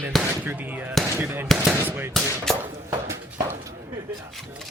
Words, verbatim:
And then back through the uh, through the engine this way too.